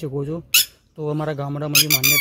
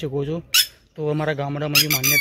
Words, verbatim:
શકો છો। તો અમારા ગામડામાં બી માન્ય